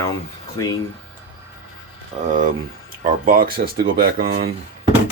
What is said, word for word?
down clean. Um, our box has to go back on.